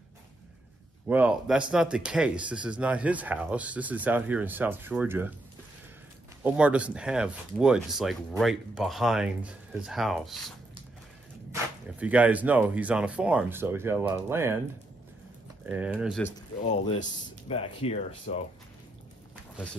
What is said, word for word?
Well, that's not the case. This is not his house. This is out here in South Georgia. Omar doesn't have woods like right behind his house. If you guys know, he's on a farm, so he's got a lot of land. And there's just all this back here, so that's